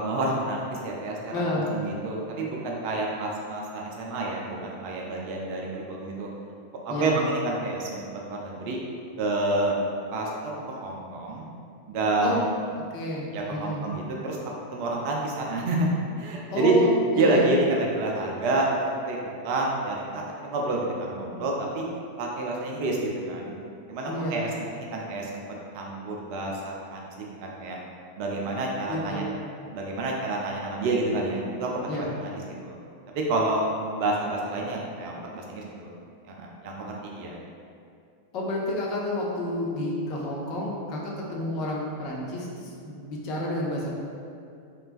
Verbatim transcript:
Mohon menangis ya, Kak, secara Heeh. langsung gitu, tapi bukan kayak pas masa S M A ya, bukan kayak bagian dari kurikulum gitu. O aku Iya. emang ini kan kayak sempet keluar negeri, eee, pas itu aku ke Hong Kong Oh, dan oke, ya ke Hong mhm. Kong gitu terus aku ketemu orang Prancis sana. Jadi Oh, dia lagi iya. ini kan lagi olahraga, terus aku ikutan dan kita akhirnya ngobrol gitu kan, ngobrol tapi pakai bahasa Inggris gitu kan. Cuman aku Iya. kayak se ini kan kayak sempet campur bahasa Prancis dikit kan kayak bagaimana cara Iya nanya iya. bagaimana cara nanya sama dia gitu kan ya, itu aku pakai Iya. bahasa Prancis gitu. Tapi kalau bahasa-bahasa lainnya ya aku pakai bahasa Inggris gitu, yang yang aku ngerti iya. Oh, berarti Kakak tuh waktu di ke Hong Kong, Kakak ketemu orang Perancis bicara dengan bahasa